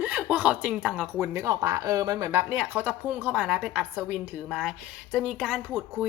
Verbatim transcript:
ว่าเขาจริงจังกับคุณนึกออกปะเออมันเหมือนแบบเนี่ยเขาจะพุ่งเข้ามานะเป็นอัศวินถือไม้จะมีการพูดคุย